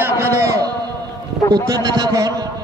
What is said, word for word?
आपल्याला उत्तर नका पण